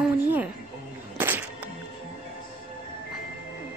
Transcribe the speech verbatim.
own year.